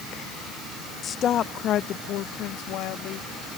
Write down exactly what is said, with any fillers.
"Stop!" cried the poor Prince wildly.